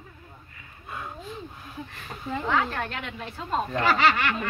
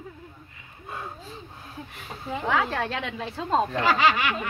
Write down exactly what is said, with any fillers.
Quá trời gia đình vậy số một. Dạ.